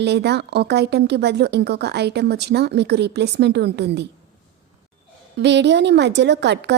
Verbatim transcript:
లేదా ఒక ఐటెంకి బదులు ఇంకొక ఐటెం వచ్చినా మీకు రీప్లేస్మెంట్ ఉంటుంది. వీడియోని మధ్యలో కట్